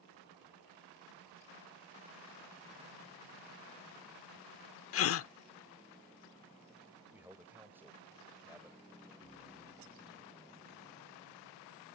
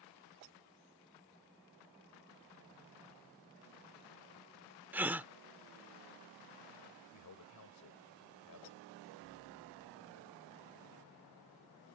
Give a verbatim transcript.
We hold a council.